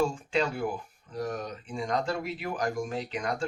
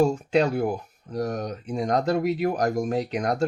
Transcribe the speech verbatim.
will tell you uh, in another video. I will make another